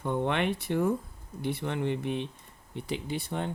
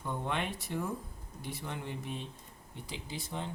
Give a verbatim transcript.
for y two, this one will be, we take this one,